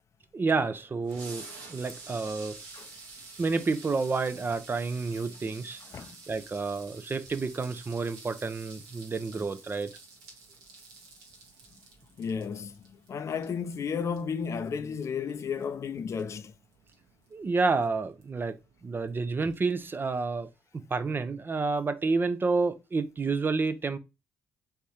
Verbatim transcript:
Yeah, so like uh many people avoid uh, trying new things, like uh, safety becomes more important than growth, right? Yes, and I think fear of being average is really fear of being judged. Yeah, like the judgment feels uh, permanent, uh, but even though it usually temp-